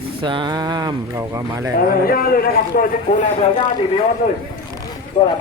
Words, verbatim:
สามเราก็มาแล้ว